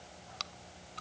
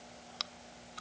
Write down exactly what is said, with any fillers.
(no speech)